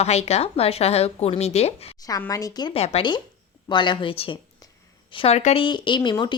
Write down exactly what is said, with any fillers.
সহায়িকা বা সহায়ক কর্মীদের সাম্মানিকের ব্যাপারে বলা হয়েছে। সরকারি এই মেমোটি